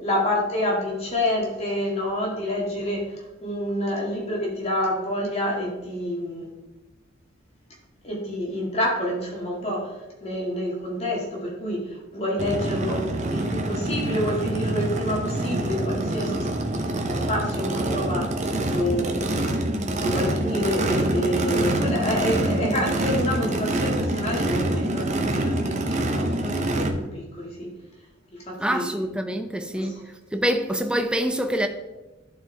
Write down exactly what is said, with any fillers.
la parte avvincente, no? Di leggere un libro che ti dà voglia e ti, e ti intrappola, insomma, un po' nel, nel contesto, per cui vuoi leggerlo il più possibile, vuoi finirlo il prima possibile, qualsiasi spazio non trova di finire, è anche una motivazione personale piccoli, sì. Il fatto assolutamente di... sì. Se poi, se poi penso che le